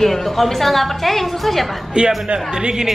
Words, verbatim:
Gitu. Kalau misalnya nggak percaya yang susah siapa? Iya benar. Jadi gini.